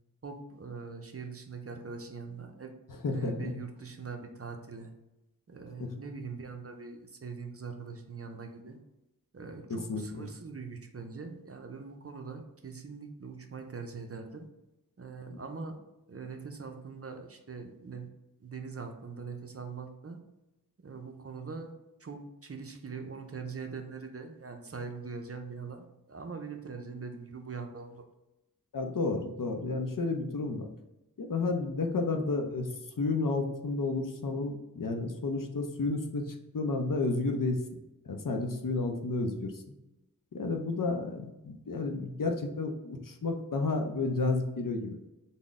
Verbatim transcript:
Hop e, şehir dışındaki arkadaşın yanına. Hep e, bir yurt dışına bir tatile. E, ne bileyim bir anda bir sevdiğin kız arkadaşının yanına gibi. E, çok Kesinlikle. sınırsız bir güç bence. Yani ben bu konuda kesinlikle uçmayı tercih ederdim. E, ama e, nefes altında işte ne- deniz altında nefes almak da e, bu konuda çok çelişkili. Onu tercih edenleri de yani saygı duyacağım bir yalan. Ama benim tercihim dediğim gibi bu yanda olur. Ya doğru, doğru. Yani şöyle bir durum var. Ya hani ne kadar da e, suyun altında olursan ol, yani sonuçta suyun üstüne çıktığın anda özgür değilsin. Yani sadece suyun altında özgürsün. Yani bu da yani gerçekten uçmak daha böyle cazip geliyor gibi.